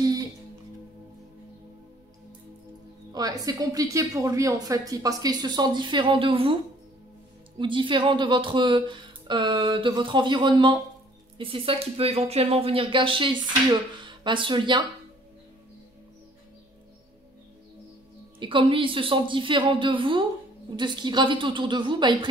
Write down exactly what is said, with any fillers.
Ouais, c'est compliqué pour lui en fait, parce qu'il se sent différent de vous ou différent de votre, euh, de votre environnement. Et c'est ça qui peut éventuellement venir gâcher ici euh, bah, ce lien. Et comme lui, il se sent différent de vous ou de ce qui gravite autour de vous, bah, il